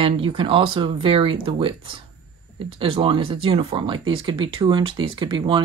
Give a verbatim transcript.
And you can also vary the width as long as it's uniform. Like these could be two inch, these could be one